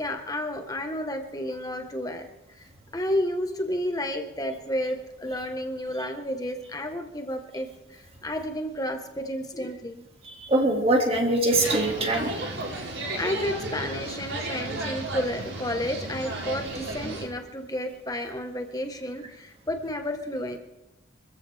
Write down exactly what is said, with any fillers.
Yeah, I, I know that feeling all too well. I used to be like that with learning new languages. I would give up if I didn't grasp it instantly. Oh, what languages do you try? I did Spanish and French in col- college. I got decent enough to get by on vacation, but never fluent.